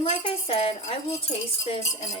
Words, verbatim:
Like I said, I will taste this and